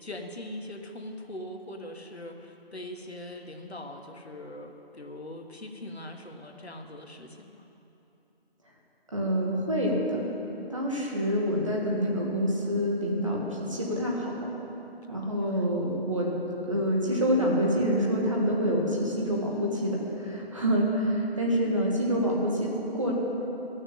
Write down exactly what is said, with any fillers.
卷进一些冲突，或者是被一些领导就是比如批评啊什么这样子的事情？呃，会有的。当时我待的那个公司领导脾气不太好，然后我呃，其实我想和亲人说，他们都会有新新手保护期的，但是呢，新手保护期过